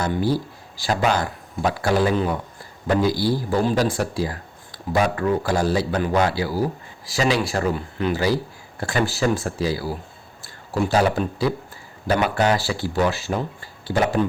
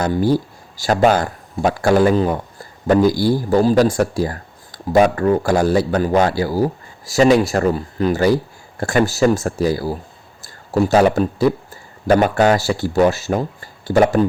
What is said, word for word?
ami sabar bat kalalengo ban i bom dan satya bat ru kalalek ban wat ya u sheneng sharum nrei ka khem shem satya u kum tala pentip damaka shaki borsh nong kibalapan